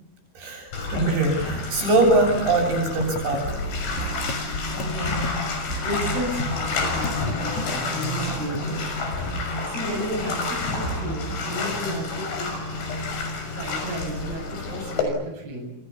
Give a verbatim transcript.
Great. Slow burn or instant spark? Instant spark is fast and easy to use. See, when you have to cook food, you don't have to add spices, you have to just set the flame.